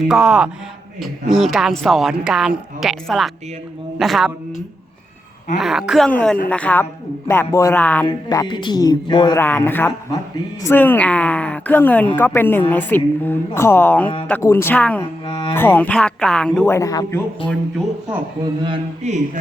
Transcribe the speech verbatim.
ก็มีการสอนการแกะสลักนะครับเครื่องเงินนะครับแบบโบราณแบบพิธีโบราณนะครับซึ่งเครื่องเงินก็เป็นหนึ่งในสิบของตระกูลช่างของภาคกลางด้วยนะครับ